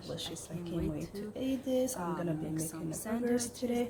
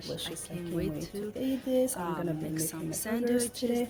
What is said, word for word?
delicious. I can't, I can't wait, wait to, to eat this. I'm um, gonna be making some sandwiches today.